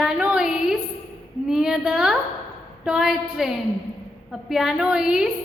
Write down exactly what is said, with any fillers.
Piano is near the toy train. A piano is